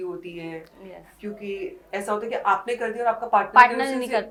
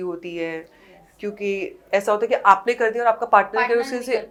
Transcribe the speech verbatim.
होती है, क्योंकि ऐसा होता है कि आपने कर दिया और आपका पार्टनर